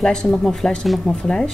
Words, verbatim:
Fleisch, dann nochmal Fleisch, dann nochmal Fleisch.